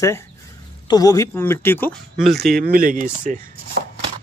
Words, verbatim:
है तो वो भी मिट्टी को मिलती मिलेगी इससे।